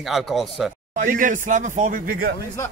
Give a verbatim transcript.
alcohol, sir. Are you Islamophobic?